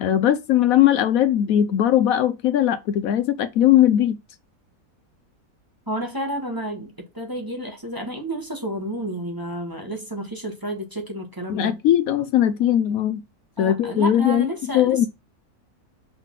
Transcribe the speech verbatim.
آه، بس م- لما الاولاد بيكبروا بقى وكده لا، بتبقى عايزه تاكليهم من البيت. هو انا فعلا انا ابتدى يجي لي الاحساس، انا ابني لسه صغنون يعني ما, ما لسه ما فيش الفرايد تشيكن والكلام ده ده. اكيد اه، سنتين اه. سنتين فلا ولسه انا لسه صغير. لسه